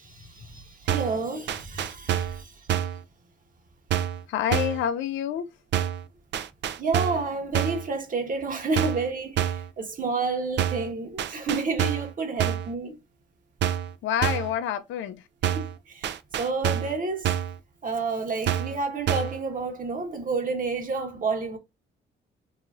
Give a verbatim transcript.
Hello. Hi, how are you? Yeah, I'm very frustrated on a very small thing. Maybe you could help me. Why? What happened? So there is, uh, like we have been talking about, you know, the golden age of Bollywood.